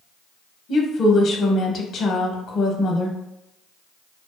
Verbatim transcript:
"You foolish romantic child," quoth mother.